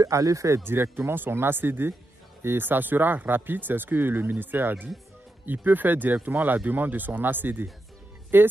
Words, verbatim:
Aller faire directement son A C D et ça sera rapide, c'est ce que le ministère a dit. Il peut faire directement la demande de son A C D.